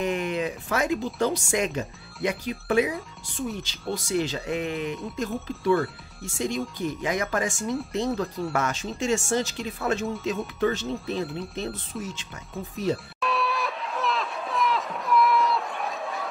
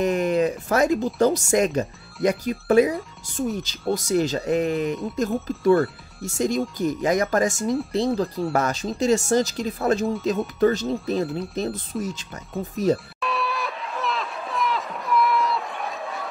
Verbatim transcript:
é, Fire botão cega. E aqui Player Switch, ou seja, é interruptor. E seria o que? E aí aparece Nintendo aqui embaixo. O interessante é que ele fala de um interruptor de Nintendo. Nintendo Switch, pai. Confia.